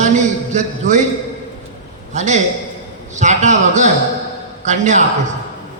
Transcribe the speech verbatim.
પોતાની ઇજ્જત જોઈ અને સાટા વગર કન્યા આપે છે.